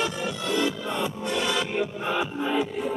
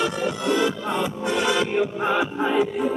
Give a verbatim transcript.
(no speech)